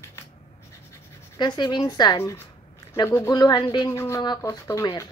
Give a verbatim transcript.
Kasi minsan, naguguluhan din yung mga customer.